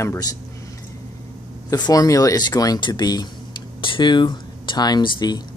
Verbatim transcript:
members. The formula is going to be two times the